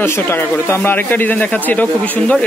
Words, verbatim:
আঠারোশো টাকা করে। তো আমরা আরেকটা ডিজাইন দেখাচ্ছি, এটাও খুবই সুন্দর।